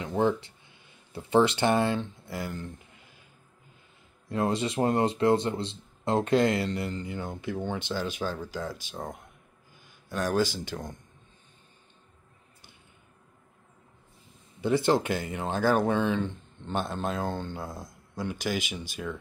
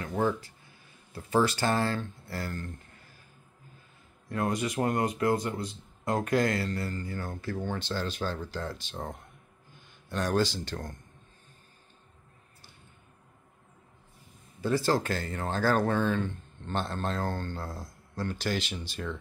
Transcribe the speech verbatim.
It worked the first time, and you know, it was just one of those builds that was okay, and then, you know, people weren't satisfied with that, so, and I listened to them. But it's okay, you know, I gotta learn my my own uh, limitations here.